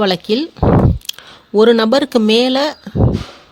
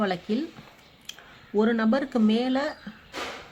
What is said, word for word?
வழக்கில் ஒரு நபருக்கு மேலே